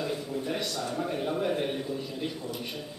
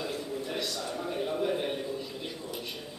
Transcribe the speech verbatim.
può interessare, magari la U R L contiene del codice